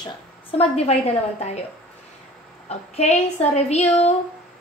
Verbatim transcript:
So, mag-divide na naman tayo. Okay, so review.